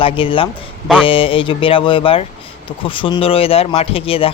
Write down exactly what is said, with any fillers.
লাগিয়ে দিলাম যে এই যে বেরাবো এবার। তো খুব সুন্দর ওয়েদার, মাঠে গিয়ে দেখা